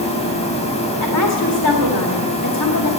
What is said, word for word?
At last we stumbled on it, and tumbled